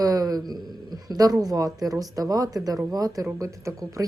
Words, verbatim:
дарувати, роздавати, дарувати, робити таку приємну